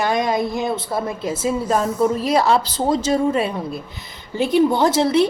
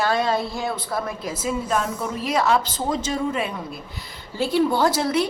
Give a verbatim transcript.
आई है उसका मैं कैसे निदान करूँ, ये आप सोच जरूर रहे होंगे, लेकिन बहुत जल्दी